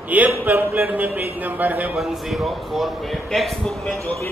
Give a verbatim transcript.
एक पैम्पलेट में page number है वन ज़ीरो फोर पे, टेक्स्ट बुक में जो भी